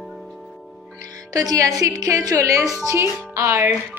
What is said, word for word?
তো chia seed খেয়ে চলে এসেছি, আর